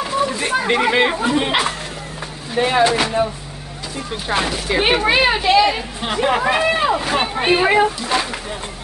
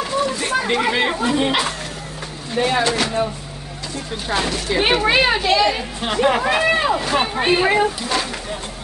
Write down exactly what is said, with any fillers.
Did he move? Mm-hmm. They already know. She's been trying to scare Be people. real, Daddy. Be real. Be real. Be real.